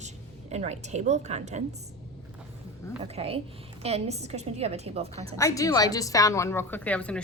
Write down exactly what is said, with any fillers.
and write table of contents. Mm-hmm. Okay. And Missus Cushman, do you have a table of contents? I do. I just found one real quickly. I was going to